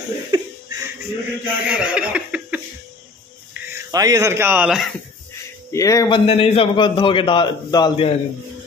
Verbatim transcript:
आइए सर, क्या हाल है? एक बंदे ने ही सबको धो के डाल डाल दिया है।